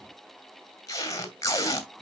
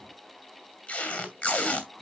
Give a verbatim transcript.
(no speech)